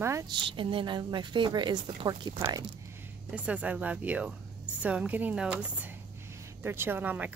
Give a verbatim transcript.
much. And then I, my favorite is the porcupine. It says I love you. So I'm getting those. They're chilling on my